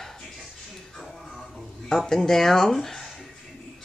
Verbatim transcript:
up and down.